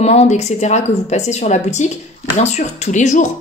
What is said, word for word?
commandes, et cetera que vous passez sur la boutique, bien sûr tous les jours.